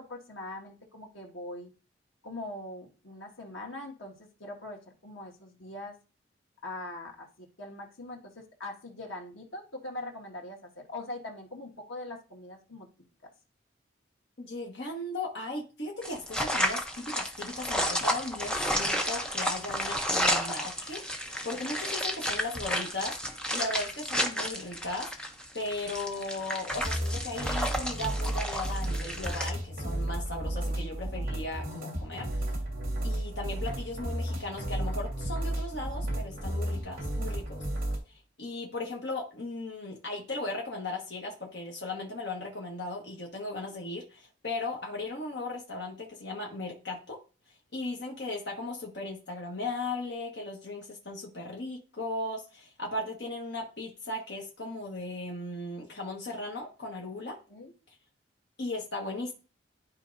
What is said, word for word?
aproximadamente como que voy como una semana, entonces quiero aprovechar como esos días a, así que al máximo, entonces así llegandito, ¿tú qué me recomendarías hacer? O sea, y también como un poco de las comidas como típicas. Llegando, ay, fíjate que las comidas típicas, típicas de la región, y es cierto que hay algo que marque, porque muchos dicen que son las gorditas, y la verdad es que son muy ricas, pero, o sea, siento que hay una comida muy variada a nivel global, que son más sabrosas y que yo preferiría como comer, y también platillos muy mexicanos que a lo mejor son de otros lados, pero están muy ricas, muy ricos. Y por ejemplo, mm, ahí te lo voy a recomendar a ciegas porque solamente me lo han recomendado y yo tengo ganas de ir, pero abrieron un nuevo restaurante que se llama Mercato y dicen que está como súper instagrameable, que los drinks están súper ricos. Aparte tienen una pizza que es como de mm, jamón serrano con arugula ¿Ok? y está buenísima.